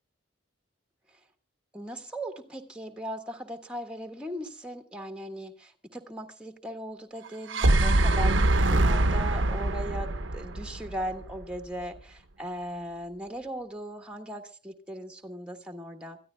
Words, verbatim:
Nasıl oldu peki? Biraz daha detay verebilir misin? Yani, hani, "Birtakım aksilikler oldu." dedin. Hani, o kadar gittin orada, oraya d düşüren o gece, eee, neler oldu? Hangi aksiliklerin sonunda sen orada